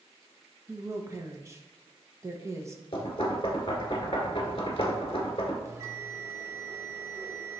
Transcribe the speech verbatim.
He will perish. There is